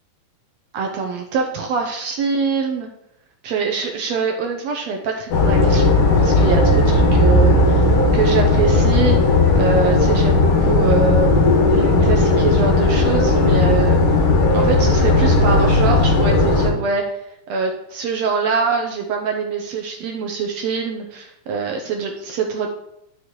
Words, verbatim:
Attends, mon top trois films. Je, je, je- honnêtement, je savais pas te répondre à la question. Parce qu'il y a trop de trucs euh, que j'apprécie. Euh, tu sais, j'aime beaucoup euh, les classiques et ce genre de choses. Mais euh, en fait, ce serait plus par genre. Je pourrais te dire, ouais, euh, ce genre-là, j'ai pas mal aimé ce film ou ce film. Euh, cette, cette